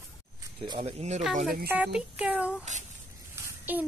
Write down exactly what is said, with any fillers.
Okay, alle innere Balle. I'm a Barbie girl. In